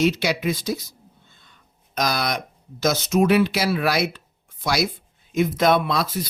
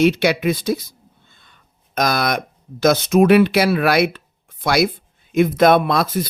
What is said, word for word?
eight characteristics. Uh, the student can write five. If the marks is